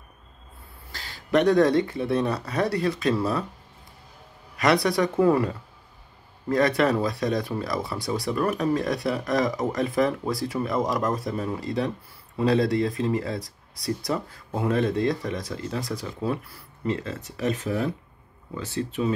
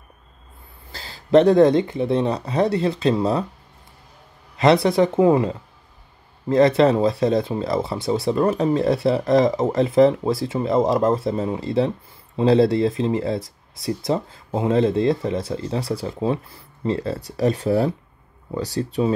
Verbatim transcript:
بعد ذلك لدينا هذه القمة، هل ستكون مئتان وثلاثمائة وخمسة وسبعين أم مئتان أو ألفان وستمائة وأربعة وثمانين؟ إذن هنا لدي في المئات ستة وهنا لدي ثلاثة، إذن ستكون ألفان وستمائة